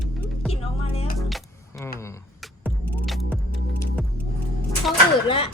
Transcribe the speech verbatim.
กลิ่นออกมาแล้วอืมท้องอืดแล้ว